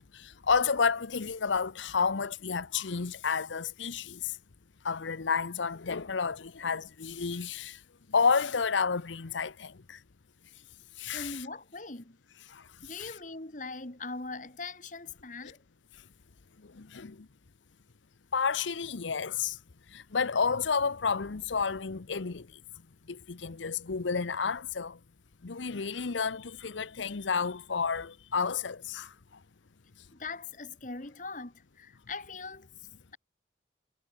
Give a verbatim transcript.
Also got me thinking about how much we have changed as a species. Our reliance on technology has really altered our brains, I think. In what way? Do you mean like our attention span? Partially, yes, but also our problem solving abilities. If we can just Google an answer, do we really learn to figure things out for ourselves? That's a scary thought. I feel